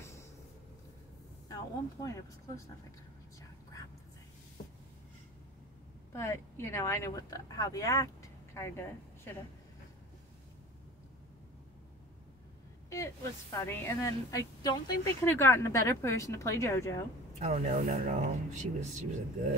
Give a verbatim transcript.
Now at one point it was close enough I could have reached out and grabbed the thing. But, you know, I know what the, how the act kind of should have. It was funny. And then I don't think they could have gotten a better person to play JoJo. Oh, no, no, no. She was, she was a good